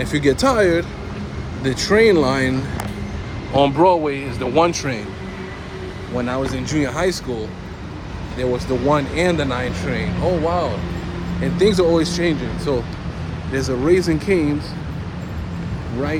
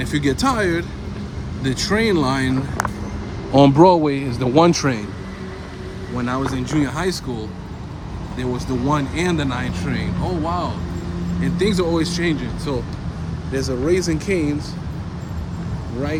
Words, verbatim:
If you get tired, the train line on Broadway is the one train. When I was in junior high school, there was the one and the nine train. Oh wow. And things are always changing. So there's a Raising Cane's right